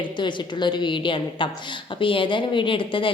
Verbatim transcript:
എടുത്തു വെച്ചിട്ടുള്ള ഒരു വീഡിയോ ആണ് കേട്ടോ. അപ്പോൾ ഏതായാലും വീഡിയോ എടുത്തത്